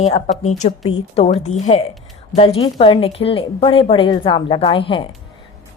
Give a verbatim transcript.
अब अपनी चुप्पी तोड़ दी है। दलजीत पर निखिल ने बड़े बड़े इल्जाम लगाए हैं।